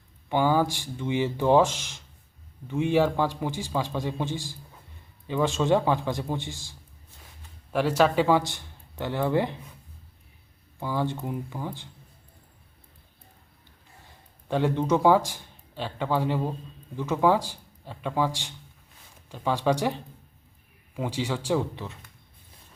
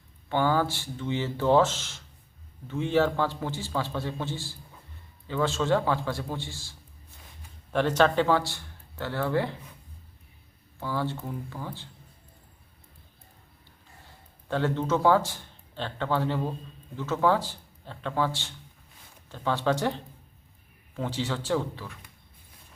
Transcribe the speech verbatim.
পাঁচ দুয়ে দশ, দুই আর পাঁচ পঁচিশ, পাঁচ পাঁচে পঁচিশ। এবার সোজা পাঁচ পাঁচে পঁচিশ, তাহলে চারটে পাঁচ, তাহলে হবে পাঁচ গুণ পাঁচ, তাহলে দুটো পাঁচ একটা পাঁচ নেব, দুটো পাঁচ একটা পাঁচ, তাই পাঁচ পাঁচে পঁচিশ হচ্ছে উত্তর।